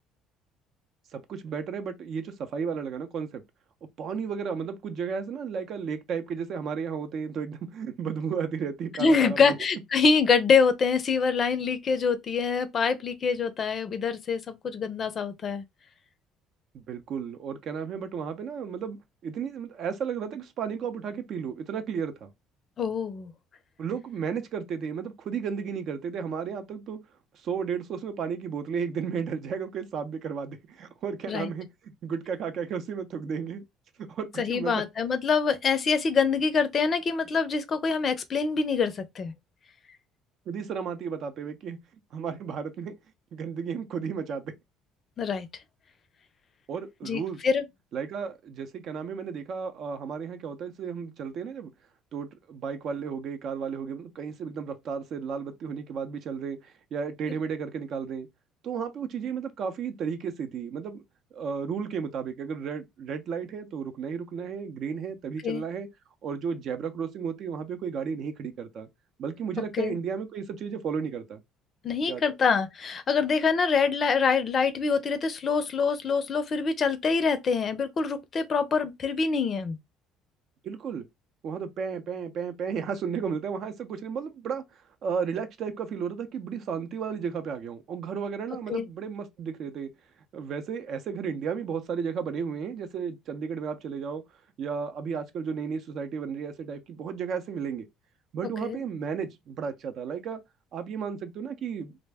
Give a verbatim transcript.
सब कुछ बेटर है, बट ये जो सफाई वाला लगा ना कॉन्सेप्ट, और पानी वगैरह मतलब कुछ जगह ऐसे ना लाइक अ लेक टाइप के जैसे हमारे यहाँ होते हैं, तो एकदम बदबू आती रहती है, काला काला क पानी। कहीं गड्ढे होते हैं, सीवर लाइन लीकेज होती है, पाइप लीकेज होता है, इधर से सब कुछ गंदा-सा होता है। बिल्कुल, और क्या नाम है, बट वहाँ पे ना मतलब इतनी मतलब ऐसा लग रहा था कि उस पानी को आप उठा के पी लो, इतना क्लियर था। ओह! लोग मैनेज करते थे, मतलब खुद ही गंदगी नहीं करते थे। हमारे यहाँ तक तो सौ डेढ़ सौ उसमें पानी की बोतलें एक दिन में डल जाएगा, कोई साफ भी करवा दे। और क्या नाम राइट। है, गुटखा खा खा के उसी में थूक देंगे। और कुछ सही मतलब बात है, मतलब ऐसी-ऐसी गंदगी करते हैं ना कि मतलब जिसको कोई हम एक्सप्लेन भी नहीं कर सकते। खुद ही शर्म आती है बताते हुए कि हमारे भारत में गंदगी हम खुद ही मचाते हैं। राइट। और जी, रूल्स फिर? लाइक अ, जैसे क्या नाम है, मैंने देखा अ, हमारे यहाँ क्या होता है, जैसे हम चलते हैं ना जब, तो बाइक वाले हो गए, कार वाले हो गए, मतलब कहीं से एकदम रफ्तार से लाल बत्ती होने के बाद भी चल रहे हैं, या टेढ़े मेढ़े करके निकाल रहे हैं, तो वहाँ पे वो चीज़ें मतलब काफ़ी तरीके से थी, मतलब रूल के मुताबिक अगर रेड रेड लाइट है तो रुकना ही रुकना है, ग्रीन है तभी ओके, चलना है, और जो जेब्रा क्रॉसिंग होती है वहाँ पे कोई गाड़ी नहीं खड़ी करता। बल्कि मुझे लगता ओके। है इंडिया में कोई ये सब चीज़ें फॉलो नहीं करता नहीं ज़्यादातर। करता। अगर देखा ना रेड ला राइ लाइट भी होती रहती है, स्लो, स्लो, स्लो, स्लो फिर भी चलते ही रहते हैं, बिल्कुल रुकते प्रॉपर फिर भी नहीं है। बिल्कुल, वहाँ तो पें, पें, पें, पें यहाँ सुनने को मिलता है, वहाँ ऐसा कुछ नहीं, मतलब बड़ा अ, रिलैक्स टाइप का फ़ील हो रहा था कि बड़ी शांति वाली जगह पे आ गया हूँ, और घर वगैरह ना ओके, मतलब बड़े मस्त दिख रहे थे। वैसे ऐसे घर इंडिया में बहुत सारी जगह बने हुए हैं, जैसे चंडीगढ़ में आप चले जाओ, या अभी आजकल जो नई-नई सोसाइटी बन रही है ऐसे टाइप की बहुत जगह ऐसे मिलेंगे। बट वहाँ ओके, पे मैनेज बड़ा अच्छा था, लाइक अ, आप ये मान सकते हो ना कि